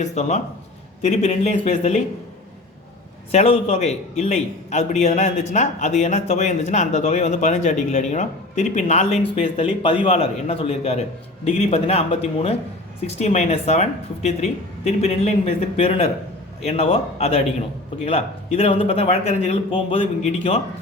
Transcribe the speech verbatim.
இస్తున్నాம். திருப்பி ரெண்டுலேயும் ஸ்பேஸ் தள்ளி செலவு தொகை இல்லை அப்படி எதனா இருந்துச்சுன்னா அது என்ன தொகை இருந்துச்சுன்னா அந்த தொகை வந்து பதினஞ்சு டிகிரி அடிக்கணும். திருப்பி நாலு லைன் ஸ்பேஸ் தள்ளி பதிவாளர் என்ன சொல்லியிருக்காரு டிகிரி பார்த்தீங்கன்னா ஐம்பத்தி மூணு sixty minus seven fifty three. திருப்பி ரெண்டு லைன் ஸ்பேஸ் பெறுநர் என்னவோ அதை அடிக்கணும். ஓகேங்களா. இதில் வந்து பார்த்தா வழக்கறிஞர்கள் போகும்போது இங்கே இடிக்கும்.